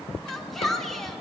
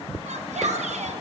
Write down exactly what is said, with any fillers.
They'll kill you!